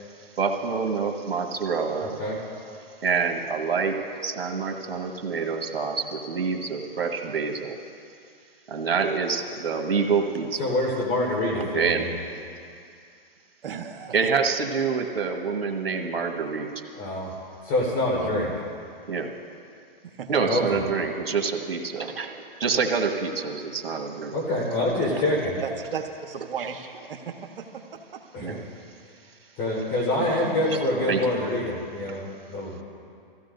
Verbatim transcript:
buffalo milk mozzarella, okay. and a light San Marzano tomato sauce with leaves of fresh basil. And that is the legal pizza. So where's the margarita? Okay. And it has to do with a woman named Marguerite. Oh, so it's not a drink? Yeah. No, it's not a drink. It's just a pizza. Just like other pizzas, it's not a drink. Okay, well, I'm just checking. That's, that's disappointing. Because yeah. I am good for a good margarita. Yeah.